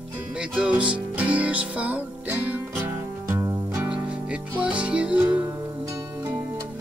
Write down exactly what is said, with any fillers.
You made those tears fall down. It was you.